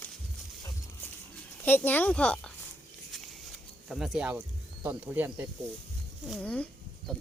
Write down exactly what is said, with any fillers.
เฮ็ดหยังพ่อกำลังสิเอาต้นทุเรียนไปปลูกต้น